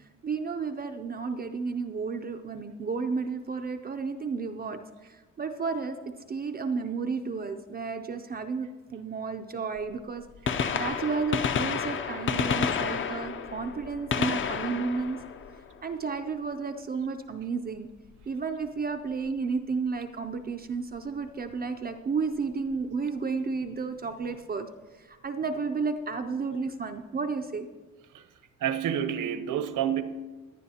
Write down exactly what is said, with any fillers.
We know we were not getting any gold re- I mean gold medal for it or anything rewards, but for us it stayed a memory to us where just having a small joy, because that's where the space of time where we felt a confidence in our coming moments. And childhood was like so much amazing. Even if we are playing anything like competitions also, we kept like like who is eating, who is going to eat the chocolate first. I think that will be like absolutely fun. What do you say? Absolutely, those competitions